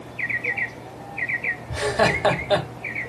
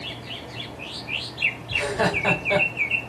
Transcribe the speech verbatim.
(no speech)